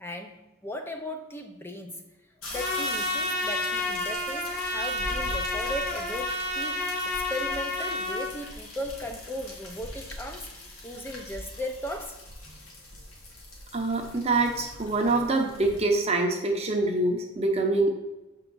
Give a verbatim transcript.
And what about the brains? That the machines that the industries have been recorded about the experimental way the people control robotic arms using just their thoughts? Uh, that's one of the biggest science fiction dreams becoming